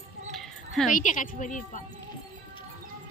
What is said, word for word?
பைத்திய காட்சி பத்தி இருப்பா.